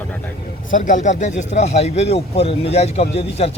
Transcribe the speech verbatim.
sir ਗੱਲ ਕਰਦੇ ਹਾਂ ਜਿਸ ਤਰ੍ਹਾਂ ਹਾਈਵੇ ਦੇ ਉੱਪਰ ਨਜਾਇਜ਼ ਕਬਜ਼ੇ ਦੀ ਚਰਚਾ